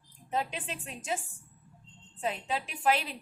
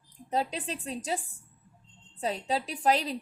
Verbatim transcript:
thirty-six inches, sorry, thirty-five inches.